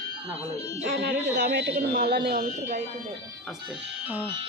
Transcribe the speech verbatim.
আমি একটু মালা নেই আমি তো গাড়িতে দেবো আসতে হ্যাঁ